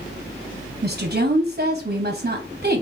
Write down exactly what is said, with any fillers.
Mister Jones says we must not think